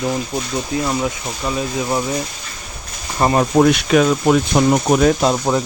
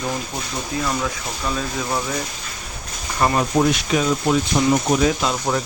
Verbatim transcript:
যেমন পদ্ধতি আমরা সকালে যেভাবে খামার পরিষ্কার পরিচ্ছন্ন করে তারপরে